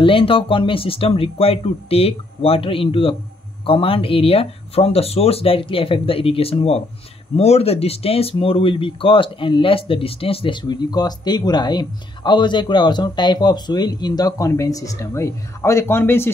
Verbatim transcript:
Length of conveyance system required to take water into the command area from the source directly affect the irrigation work. More the distance, more will be cost, and less the distance, less will be cost. त्यही कुरा है। अब चाहिँ कुरा गर्छौं type of soil in the conveyance system है। अब त्यो कन्भेन्स